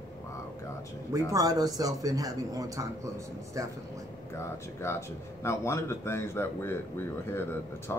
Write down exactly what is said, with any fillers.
Wow, gotcha. We gotcha. pride ourselves in having on-time closings, definitely. Gotcha, gotcha. Now, one of the things that we're, we were here to, to talk